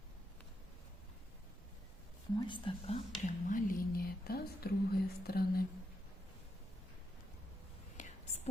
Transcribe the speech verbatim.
Ось така пряма лінія, та з другої сторони.